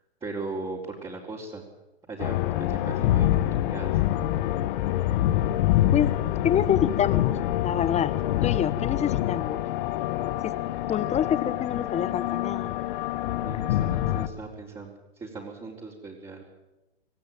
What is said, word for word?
Pero ¿por qué a la costa? Allá, allá casi no hay oportunidades. Pues, ¿qué necesitamos? La verdad, tú y yo, ¿qué necesitamos? Si es- con todo este creo que no nos haría falta nada. No, justamente eso estaba pensando. Si estamos juntos, pues ya